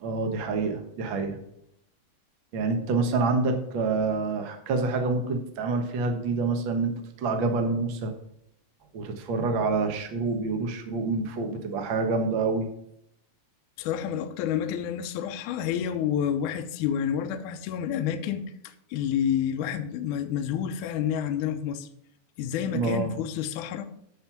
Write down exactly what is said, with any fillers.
اه، دي حقيقة دي حقيقة. يعني انت مثلا عندك آه، كذا حاجة ممكن تتعمل فيها جديدة، مثلا ان انت تطلع جبل موسى وتتفرج على الشروق، بيقولوا الشروق من فوق بتبقى حاجة جامدة أوي. بصراحة من أكتر الأماكن اللي أنا نفسي أروحها هي وواحد سيوة. يعني برضك واحد سيوة من الأماكن اللي الواحد م- مذهول فعلا إن هي عندنا في مصر. إزاي مكان في اه، وسط الصحراء